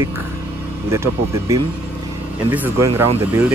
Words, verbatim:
with the top of the beam, and this is going around the building.